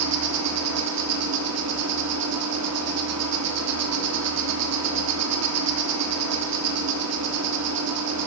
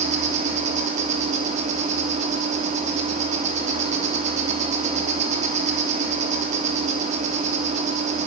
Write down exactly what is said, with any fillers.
(no speech)